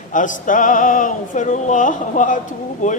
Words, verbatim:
Astaghfirullah wa atubu